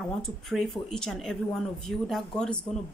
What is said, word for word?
I want to pray for each and every one of you that God is going to